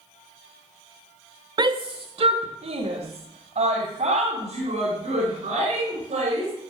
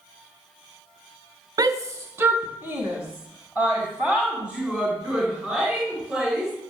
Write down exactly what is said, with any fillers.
Mister Penis, I found you a good hiding place.